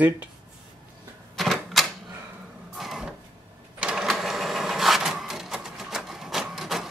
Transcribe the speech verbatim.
it.